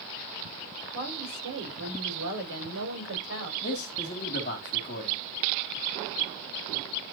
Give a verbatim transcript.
What a mistake. When he was well again, no one could tell. This is a LibriVox recording.